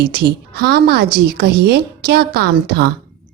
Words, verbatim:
थी। हाँ माँ जी, कहिए क्या काम था।